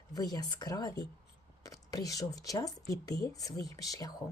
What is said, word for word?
ви яскраві, прийшов час іти своїм шляхом.